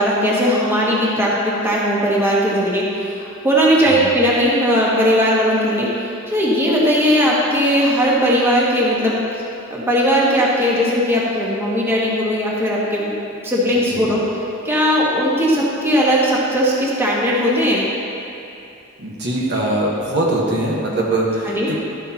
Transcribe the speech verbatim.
कैसे हमारी भी प्राथमिकताएँ हों परिवार के ज़रिए, होना भी चाहिए कहीं न कहीं अ, परिवार वालों के लिए। तो ये बताइए आपके हर परिवार के मतलब परिवार के आपके जैसे कि आपके मम्मी-डैडी बोलो या फिर आपके सिब्लिंग्स बोलो, क्या उनके सबके अलग सक्सेस के स्टैंडर्ड होते हैं? जी अ, बहुत होते हैं मतलब हाँ जी। क्यों